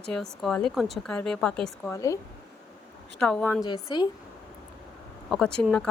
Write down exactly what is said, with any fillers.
చేసుకోవాలి. కొంచెం కరివేపాకు వేసుకోవాలి. స్టవ్ ఆన్ చేసి ఒక చిన్న